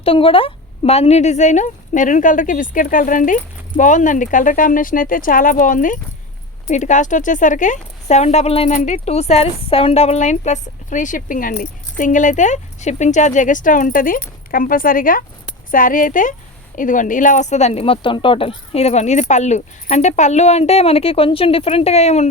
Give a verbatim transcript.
మొత్తం కూడా bandhani design maroon కలర్కి బిస్కెట్ కలర్ అండి. బాగుందండి కలర్ కాంబినేషన్ అయితే చాలా బాగుంది. వీటి కాస్ట్ వచ్చేసరికి సెవెన్ డబల్ నైన్ అండి. Two saris seven double nine plus free shipping అండి. సింగిల్ అయితే షిప్పింగ్ ఛార్జ్ ఎక్స్ట్రా ఉంటుంది కంపల్సరీగా. శారీ అయితే ఇదిగోండి ఇలా వస్తుందండి మొత్తం టోటల్. ఇదిగోండి ఇది పళ్ళు. అంటే పళ్ళు అంటే మనకి కొంచెం డిఫరెంట్గా ఏమి